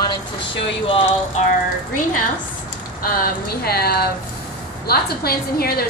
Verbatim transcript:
I wanted to show you all our greenhouse. Um, we have lots of plants in here. There's